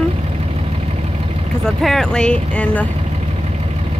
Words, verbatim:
Because apparently in the